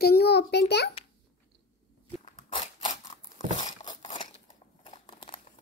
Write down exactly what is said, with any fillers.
Can you open them?